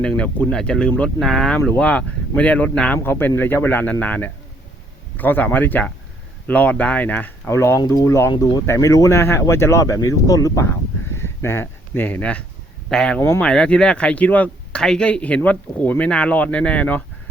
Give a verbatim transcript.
หนึ่งเนี่ยคุณอาจจะลืมรดน้ำหรือว่าไม่ได้รดน้ำเขาเป็นระยะเวลานานๆเนี่ยเขาสามารถที่จะรอดได้นะเอาลองดูลองดูแต่ไม่รู้นะฮะว่าจะรอดแบบนี้ทุกต้นหรือเปล่านะฮะเนี่ยเห็นนะแตกออกมาใหม่แล้วที่แรกใครคิดว่าใครก็เห็นว่าโอ้โหไม่น่ารอดแน่ๆเนาะ